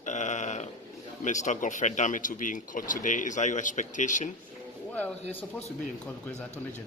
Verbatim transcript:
uh, Mister Godfred Dame to be in court today. Is that your expectation? Well, he's supposed to be in court because he's Attorney General.